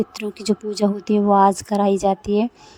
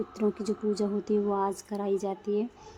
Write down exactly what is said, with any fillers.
पितरों की जो पूजा होती है वो आज कराई जाती है।